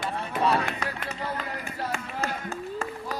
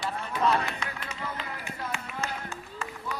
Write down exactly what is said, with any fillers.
Grazie.